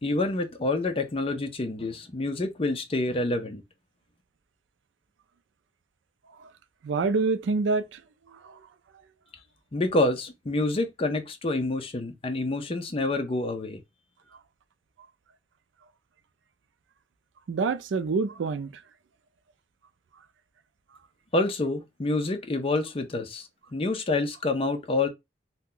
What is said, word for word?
Even with all the technology changes, music will stay relevant. Why do you think that? Because music connects to emotion and emotions never go away. That's a good point. Also, music evolves with us. New styles come out all